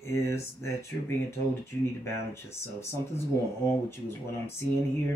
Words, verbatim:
is that you're being told that you need to balance yourself. Something's going on with you is what I'm seeing here.